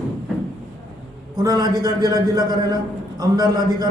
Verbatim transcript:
कुणाला अधिकार दिला जिल्हा कार्यालयाला? आमदारला अधिकार